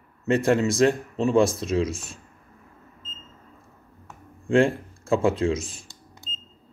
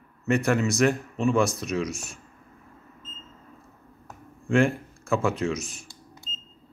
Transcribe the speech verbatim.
metalimize bunu bastırıyoruz. Ve kapatıyoruz.